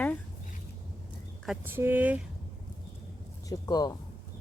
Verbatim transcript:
같이 주고